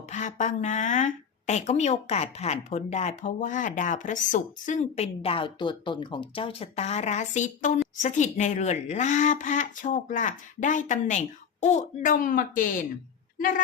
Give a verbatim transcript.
ภาพบ้างนะแต่ก็มีโอกาสผ่านพ้นได้เพราะว่าดาวพระศุกร์ซึ่งเป็นดาวตัวตนของเจ้าชะตาราศีตุลสถิตในเรือนลาภะโชคลาภได้ตำแหน่งอุดมเกณฑ์